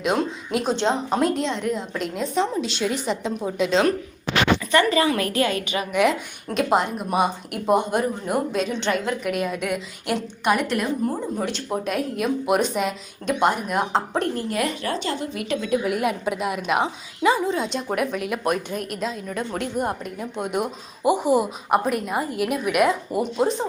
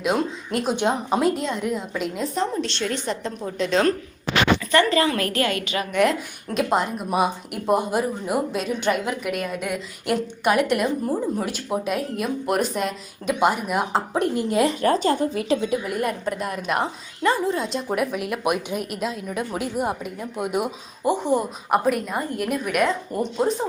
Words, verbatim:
நீ கொஞ்சம் அமைதியா இரு அப்படின்னு சாமுண்டீஸ்வரி சத்தம் போட்டதும் சந்திரா அமைதி ஆயிடுறாங்க. இங்கே பாருங்கம்மா, இப்போ அவர் ஒன்றும் வெறும் டிரைவர் கிடையாது, என் கழுத்தில் மூணு முடிச்சு போட்ட என் பொருசன். இங்கே பாருங்க, அப்படி நீங்கள் ராஜாவை வீட்டை விட்டு வெளியில் அனுப்புறதா இருந்தால் நானும் ராஜா கூட வெளியில் போயிட்டுறேன், இதான் என்னோட முடிவு அப்படின்னு போதும். ஓஹோ, அப்படின்னா என்னை விட உன் புருஷன்